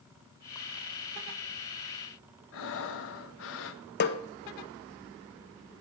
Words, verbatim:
(no speech)